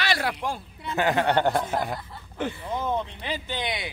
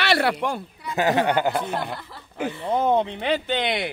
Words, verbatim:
el raspón. No, mi mente.